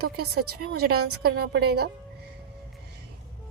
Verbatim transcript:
तो क्या सच में मुझे डांस करना पड़ेगा?